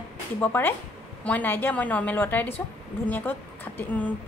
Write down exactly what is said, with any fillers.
দিব পাৰে মই নাই দিয়া মই নৰ্মেল ওৱাটাৰ দিছো ধুনিয়াকৈ খাটি